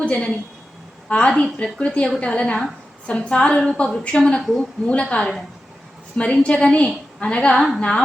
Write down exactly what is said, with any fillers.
జనని ఆది ప్రకృతి అగుట వలన సంసార రూప వృక్షమునకు మూల కారణం. స్మరించగనే అనగా నా